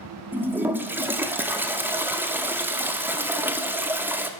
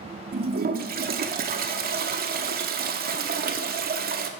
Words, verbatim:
(no speech)